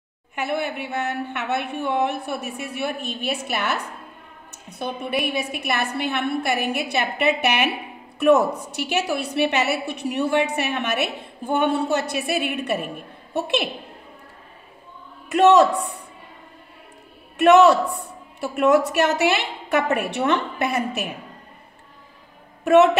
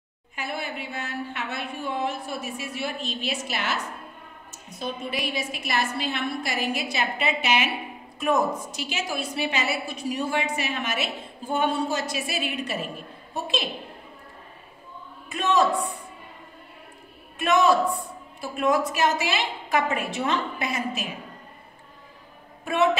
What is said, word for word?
Hello everyone, how are you all? So this is your E V S class. So today E V S की class में हम करेंगे chapter ten clothes. ठीक है, तो इसमें पहले कुछ न्यू वर्ड्स हैं हमारे, वो हम उनको अच्छे से रीड करेंगे. Okay, clothes. क्लोथ्स तो क्लोथ्स क्या होते हैं? कपड़े जो हम पहनते हैं. प्रोटेक्ट